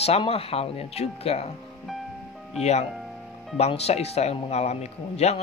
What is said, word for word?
Sama halnya juga yang bangsa Israel mengalami kegonjangan,